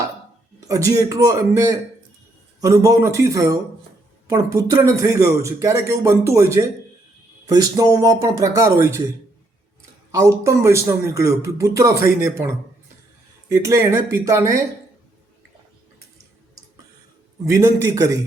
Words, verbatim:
હજી એટલો એમને અનુભવ નથી થયો, પણ પુત્રને થઈ ગયો છે. ક્યારેક એવું બનતું હોય છે, વૈષ્ણવોમાં પણ પ્રકાર હોય છે. આ ઉત્તમ વૈષ્ણવ નીકળ્યો પુત્ર થઈને પણ, એટલે એણે પિતાને વિનંતી કરી